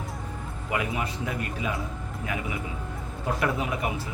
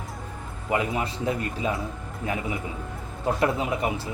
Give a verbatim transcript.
വാളി മാഷിൻ്റെ വീട്ടിലാണ് ഞാനിപ്പോൾ നിൽക്കുന്നത്. തൊട്ടടുത്ത് നമ്മുടെ കൗൺസിലർ